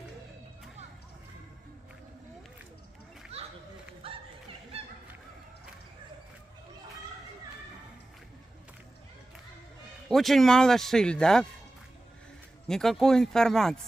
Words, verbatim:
Очень мало шильдов, никакой информации.